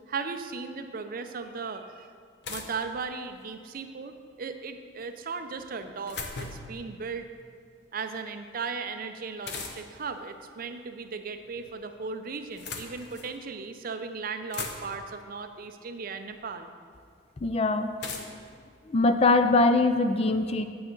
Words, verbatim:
Have you seen the progress of the Matarbari deep sea port? It, it, it's not just a dock, it's been built as an entire energy and logistic hub. It's meant to be the gateway for the whole region, even potentially serving landlocked parts of northeast India and Nepal. Yeah, Matar Bari is a game changer.